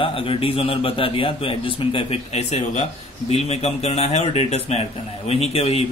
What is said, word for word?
अगर D genre बता दिया तो एडजस्टमेंट का इफेक्ट ऐसे होगा, बिल में कम करना है और डेटर्स में ऐड करना है, वहीं के वही